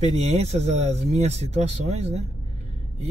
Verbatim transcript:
experiências, as minhas situações, né?